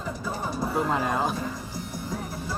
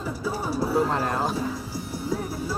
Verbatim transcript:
ลูกมาแล้ว